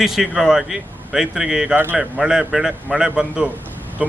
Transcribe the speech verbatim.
ಶೀಘ್ರವಾಗಿ ರೈತರಿಗೆ ಈಗಾಗಲೇ ಮಳೆ ಬೆಳೆ ಮಳೆ ಬಂದು